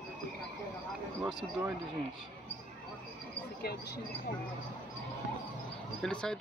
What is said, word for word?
Negócio doido, gente. Esse aqui é o bichinho do cavalo. Ele sai